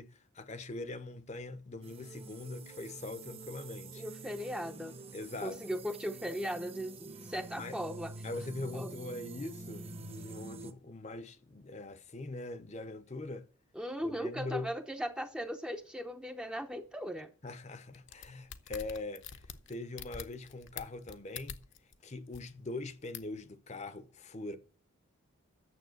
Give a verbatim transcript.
a cachoeira e a montanha, domingo e segunda, que foi sol tranquilamente. E o feriado. Exato. Conseguiu curtir o feriado de certa Mas, forma. Aí você perguntou oh. isso, o mais é, assim, né, de aventura. Uhum, eu porque eu tô vendo que já tá sendo o seu estilo viver na aventura. é, teve uma vez com o carro também, que os dois pneus do carro furaram.